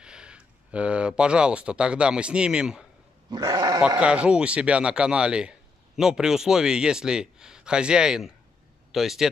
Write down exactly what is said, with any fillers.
Э, пожалуйста, тогда мы снимем, покажу у себя на канале. Но при условии, если хозяин, то есть это